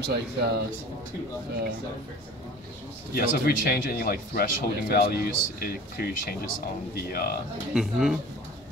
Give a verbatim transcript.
like uh, uh, yeah, so if we change any like thresholding values, it clearly changes on the uh, mm-hmm.